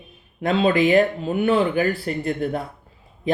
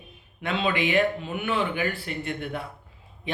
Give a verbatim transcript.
நம்முடைய முன்னோர்கள் செஞ்சது தான்.